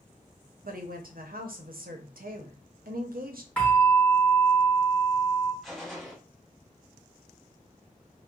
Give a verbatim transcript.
But he went to the house of a certain tailor and engaged